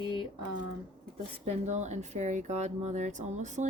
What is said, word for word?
The, um, the spindle and fairy godmother. It's almost like